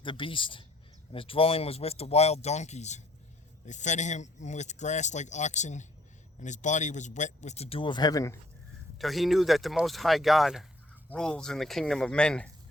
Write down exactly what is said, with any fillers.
the beast, and his dwelling was with the wild donkeys. They fed him with grass like oxen, and his body was wet with the dew of heaven, till he knew that the Most High God rules in the kingdom of men,